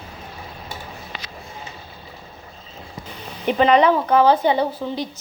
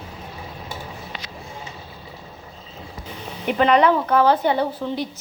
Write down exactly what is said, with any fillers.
இப்போ நல்லா முக்கால்வாசி அளவு சுண்டிச்சு.